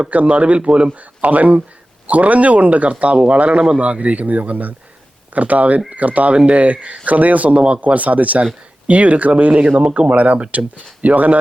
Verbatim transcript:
ഒക്കെ നടുവിൽ പോലും അവൻ കുറഞ്ഞുകൊണ്ട് കർത്താവ് വളരണമെന്ന് ആഗ്രഹിക്കുന്ന യോഹന്നാൻ കർത്താവിൻ കർത്താവിൻ്റെ ഹൃദയം സ്വന്തമാക്കുവാൻ സാധിച്ചാൽ ഈ ഒരു കൃപയിലേക്ക് നമുക്കും വളരാൻ പറ്റും. യോഹന്നാൻ